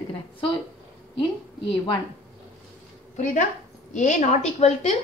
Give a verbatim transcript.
So in A one. புரியுதா? A not equal to